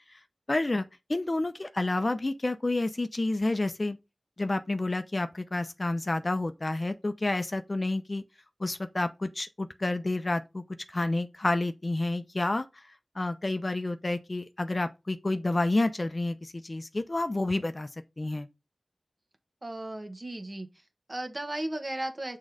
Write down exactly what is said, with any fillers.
पर इन दोनों के अलावा भी क्या कोई ऐसी चीज़ है जैसे जब आपने बोला कि आपके पास काम ज़्यादा होता है, तो क्या ऐसा तो नहीं कि उस वक़्त आप कुछ उठकर देर रात को कुछ खाने खा लेती हैं या अ, कई बारी होता है कि अगर आपकी कोई दवाइयाँ चल रही हैं किसी चीज़ की तो आप वो भी बता सकती हैं? अ, जी, जी। अ, दवाई वग़ैरह तो